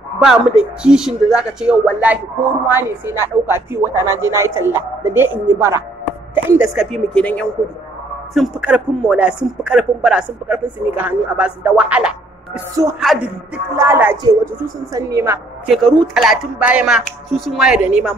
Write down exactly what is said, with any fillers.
ba mu da kishin da zaka ce yau wallahi ko ruwa ne sai na dauka fi wata na je na yi talla da dai in yi bara. Ta inda suka fi mu kenan yan kudu sun fi karfin mola, sun fi karfin bara, sun fi karfin su ne ga hannu a basu da wahala. So hadi duk lalace wata su sun san nema shekaru talatin baya ma su sun waye da nema.